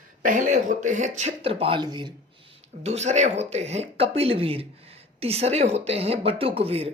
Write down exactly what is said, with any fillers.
पहले होते हैं क्षेत्रपाल वीर, दूसरे होते हैं कपिल वीर, तीसरे होते हैं बटुक वीर,